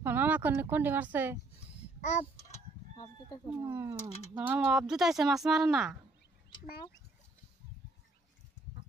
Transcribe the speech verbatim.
মামা কোন কোনটি মারছে? মামা অব দিতেছে, মাছ মারে না।